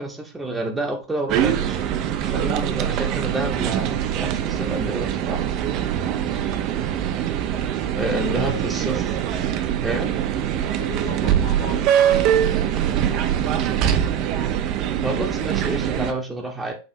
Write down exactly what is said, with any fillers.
اسافر الغردقه او كده واروح. لا افضل اسافر دهب. بس بقى كده بصراحه دهب في الصيف فاهم. خلاص ماشي قشطة، تعالى يا باشا نروح عادي.